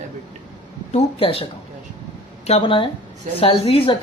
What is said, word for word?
Debit to cash account. क्या बनाया है? सैलरीज